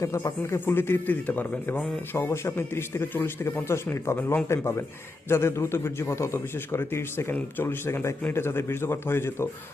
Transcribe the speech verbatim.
আপনার পার্টনারকে ফুললি তৃপ্তি দিতে পারবেন এবং অবশ্যই আপনি তিরিশ থেকে চল্লিশ থেকে পঞ্চাশ মিনিট পাবেন, লং টাইম পাবেন। যাদের দ্রুত বীর্যপাত হতো, বিশেষ করে তিরিশ সেকেন্ড চল্লিশ সেকেন্ড এক মিনিটে যাদের বীর্যপাত হয়ে যেত,